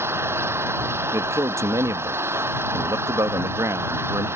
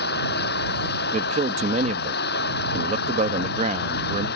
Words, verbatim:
We had killed too many of them. He looked about on the ground, where